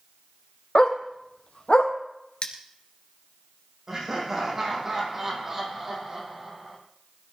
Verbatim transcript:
(no speech)